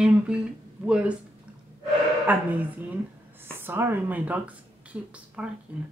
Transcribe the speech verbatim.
Envy was amazing. Sorry, my dogs keep barking.